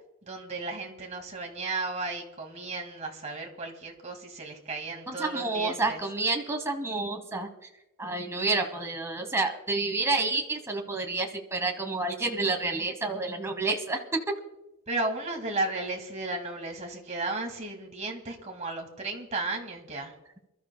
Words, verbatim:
donde la gente no se bañaba y comían a saber cualquier cosa y se les caían todos Cosas los mohosas, dientes. comían cosas mohosas. Ay, no hubiera podido. O sea, de vivir ahí solo podría si fuera como alguien de la realeza o de la nobleza. Pero aún los de la realeza y de la nobleza se quedaban sin dientes como a los treinta años ya.